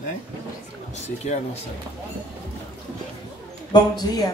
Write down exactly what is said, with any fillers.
Né? Você que é a nossa... Bom dia.